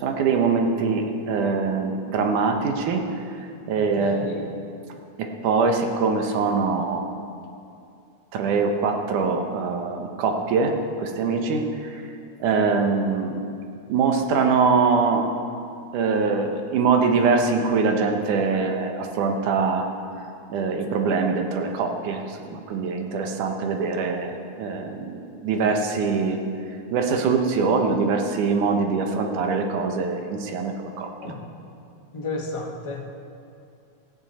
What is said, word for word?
Sono anche dei momenti eh, drammatici eh, e poi, siccome sono tre o quattro uh, coppie, questi amici, eh, mostrano eh, i modi diversi in cui la gente affronta eh, i problemi dentro le coppie, insomma. Quindi è interessante vedere eh, diversi diverse soluzioni o diversi modi di affrontare le cose insieme come coppia. Interessante.